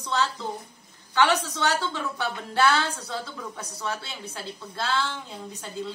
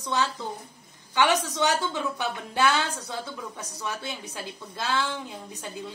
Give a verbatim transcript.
sesuatu. Kalau sesuatu berupa benda, sesuatu berupa sesuatu yang bisa dipegang, yang bisa dilihat.